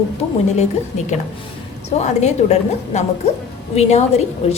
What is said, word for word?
ഉപ്പ് മുന്നിലേക്ക് നിൽക്കണം. സോ അതിനെ തുടർന്ന് നമുക്ക് വിനാഗിരി ഒഴിച്ചു